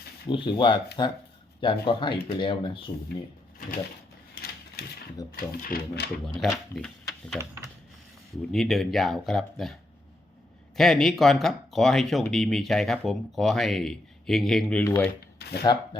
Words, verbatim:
รู้สึกว่าถ้าอาจารย์ก็ให้ไปแล้วนะสูตรนี้นะครับนะครับสองตัวมันตัวนะครับนี่นะครับสูตรนี้เดินยาวครับนะแค่นี้ก่อนครับขอให้โชคดีมีชัยครับผมขอให้เฮงเฮงรวยๆนะครับ